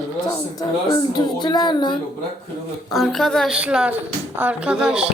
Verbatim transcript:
Kırarsın, kırarsın, öldürdüler lan. Arkadaşlar, arkadaşlar.